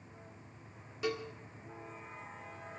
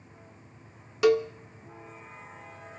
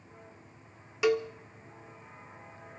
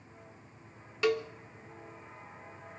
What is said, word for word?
(no speech)